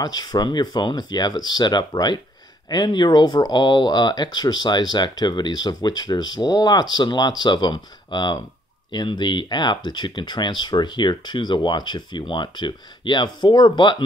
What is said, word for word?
watch from your phone if you have it set up right, and your overall uh, exercise activities, of which there's lots and lots of them um, in the app that you can transfer here to the watch if you want to. You have four buttons